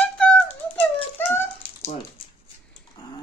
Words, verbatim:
¿Cuál?